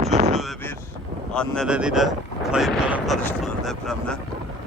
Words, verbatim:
çocuğu ve bir anneleriyle kayıplara karıştılar depremde.